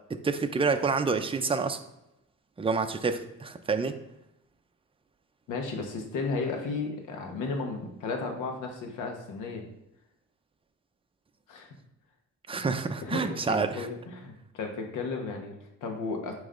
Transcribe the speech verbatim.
الطفل الكبير هيكون عنده عشرين سنة أصلا، اللي هو ما عادش طفل. فاهمني؟ ماشي، بس ستيل هيبقى في مينيمم ثلاثة أربعة في نفس الفئة السنية. مش عارف. انت بتتكلم يعني، طب و...